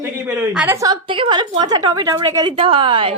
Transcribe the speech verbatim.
আরে সব থেকে ভালো পচা টমেটো রেখে দিতে হয়।